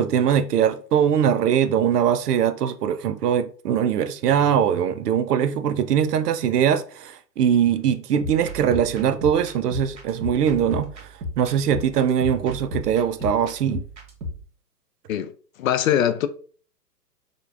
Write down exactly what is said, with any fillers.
el tema de crear toda una red o una base de datos, por ejemplo, de una universidad o de un, de un colegio, porque tienes tantas ideas y, y ti- tienes que relacionar todo eso, entonces es muy lindo, ¿no? No sé si a ti también hay un curso que te haya gustado así. Eh, base de datos